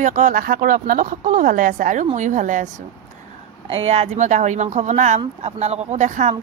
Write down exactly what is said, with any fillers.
সকল আশা কৰোঁ আপোনালোক সকলো ভালে আছে আৰু ময়ো ভালে আছোঁ। এই আজি মই গাহৰি মাংস বনাম, আপোনালোককো দেখাম